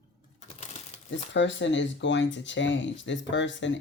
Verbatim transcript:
This person is going to change. This person